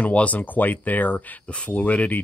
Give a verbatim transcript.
wasn't quite there. The fluidity